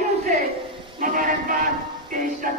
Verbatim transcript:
से मुबारकबाद पेश करता